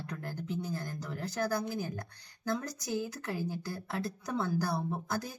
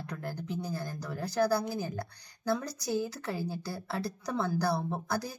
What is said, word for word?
പറഞ്ഞിട്ടുണ്ടായിരുന്നു പിന്നെ ഞാൻ എന്താ പറയുക. പക്ഷെ അതങ്ങനെയല്ല, നമ്മൾ ചെയ്ത് കഴിഞ്ഞിട്ട് അടുത്ത മന്ത് ആകുമ്പം അതേ